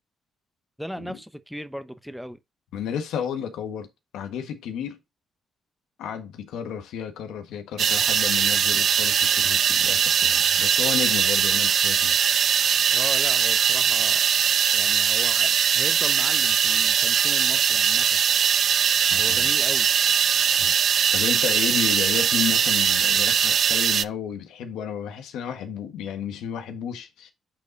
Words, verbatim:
زنق نفسه في الكبير برضو كتير قوي. ما انا لسه هقول لك اهو، برضه راح جاي في الكبير، قعد يكرر فيها يكرر فيها يكرر فيها لحد ما الناس زهقت خالص وكرهت في الاخر يعني. بس هو نجم برضه، ولا انت شايف ايه؟ اه لا هو بصراحة يعني هو هيفضل معلم في التمثيل المصري عامة. هو حصل. جميل قوي. طب انت ايه اللي جات مين مثلا غير احمد خالد النبوي بتحبه؟ انا ما بحس ان انا بحبه يعني، مش ما بحبوش،